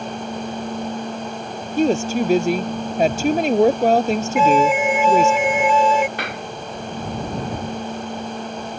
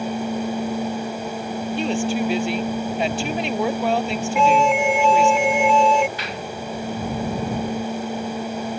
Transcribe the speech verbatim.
He was too busy, had too many worthwhile things to do, to waste